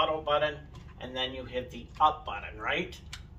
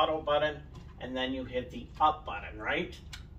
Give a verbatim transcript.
auto button, and then you hit the up button, right?